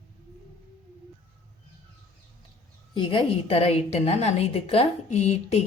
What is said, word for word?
ಈಗ ಈ ಥರ ಹಿಟ್ಟನ್ನು ನಾನು ಇದಕ್ಕೆ ಈ ಹಿಟ್ಟಿಗೆ